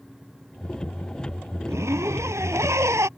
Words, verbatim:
(no speech)